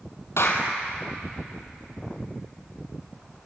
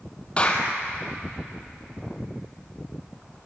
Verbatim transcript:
(no speech)